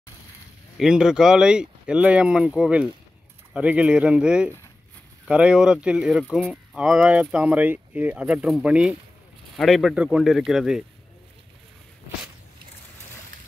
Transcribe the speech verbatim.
இன்று காலை எல்லையம்மன் கோவில் அருகில் இருந்து கரையோரத்தில் இருக்கும் ஆகாயத்தாமரை அகற்றும் பணி நடைபெற்று கொண்டிருக்கிறது.